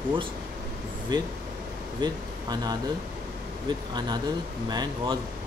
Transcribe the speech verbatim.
course with with another with another man was